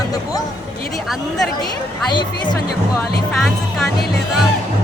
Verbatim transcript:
అందుకు ఇది అందరికీ ఐ ఫీస్ట్ అని చెప్పుకోవాలి, ఫ్యాన్స్ కానీ లేదా